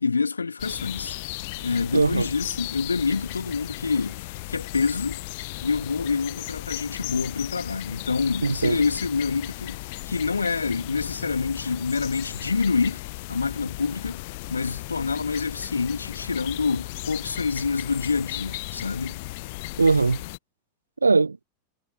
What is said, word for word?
e ver as qualificações. É, depois uhum. disso, eu demito todo mundo que, que é peso e eu vou, eu vou tratar gente boa para o trabalho. Então, seria esse o meu intuito. Que não é necessariamente, meramente diminuir a máquina pública, mas torná-la mais eficiente, tirando opções do dia a dia, sabe? Uhum. É,